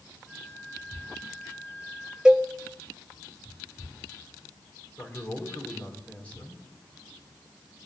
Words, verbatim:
Doctor Volker would not answer.